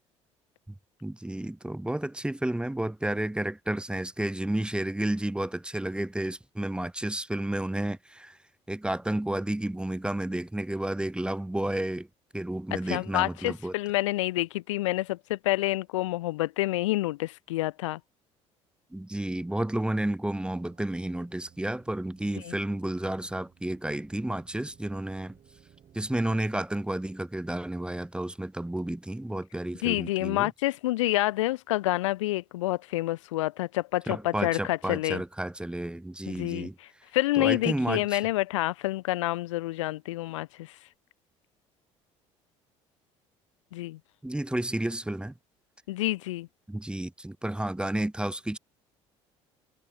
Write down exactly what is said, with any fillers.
जी, तो बहुत अच्छी फिल्म है, बहुत प्यारे कैरेक्टर्स हैं इसके। जिमी शेरगिल जी बहुत अच्छे लगे थे इसमें। माचिस फिल्म में उन्हें एक आतंकवादी की भूमिका में देखने के बाद एक लव बॉय के रूप में अच्छा, देखना, माचिस मतलब फिल्म बहुत। मैंने नहीं देखी थी, मैंने सबसे पहले इनको मोहब्बतें में ही नोटिस किया था। जी, बहुत लोगों ने इनको मोहब्बतें में ही नोटिस किया, पर उनकी जी। फिल्म गुलजार साहब की एक आई थी माचिस, जिन्होंने जिसमें इन्होंने एक आतंकवादी का किरदार निभाया था, उसमें तब्बू भी थी। बहुत प्यारी जी फिल्म जी, थी वो। माचिस मुझे याद है, उसका गाना भी एक बहुत फेमस हुआ था, चप्पा चप्पा चप्पा चरखा चप्पा चले। चरखा चले। जी जी। जी। फिल्म तो नहीं आई थिंक देखी है माच मैंने, बट हाँ फिल्म का नाम जरूर जानती हूँ, माचिस। जी। जी, थोड़ी सीरियस फिल्म है। जी जी। जी, पर हाँ, गाने था उसकी